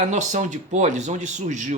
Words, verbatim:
a noção de polis, onde surgiu?